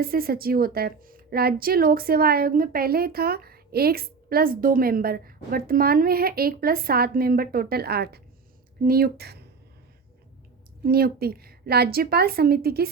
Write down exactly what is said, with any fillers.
से सचिव होता है। राज्य लोक सेवा आयोग में पहले था एक प्लस दो मेंबर, वर्तमान में है एक प्लस सात मेंबर, टोटल आठ। नियुक्त नियुक्ति राज्यपाल समिति की